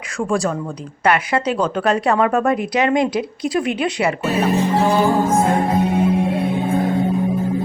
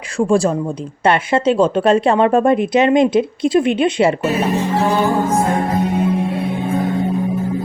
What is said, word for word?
শুভ জন্মদিন। তার সাথে গতকালকে আমার বাবার রিটায়ারমেন্টের কিছু ভিডিও শেয়ার করলাম।